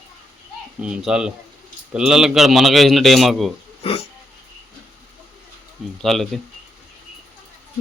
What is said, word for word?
చాలు పిల్లలకి కూడా మనకు వేసినట్టు ఏ మాకు చాలు అది